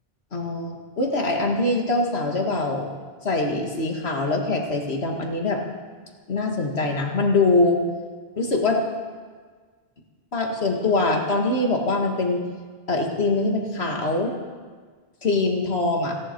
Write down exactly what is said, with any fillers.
อ๋ออุ้ยแต่ไออันที่เจ้าสาวเจ้าบ่าวใส่สีขาวแล้วแขกใส่สีดำอันนี้แบบน่าสนใจนะมันดูรู้สึกว่าปะส่วนตัวตอนที่บอกว่ามันเป็นเอ่ออีกธีมนึงที่เป็นขาวครีมทองอ่ะ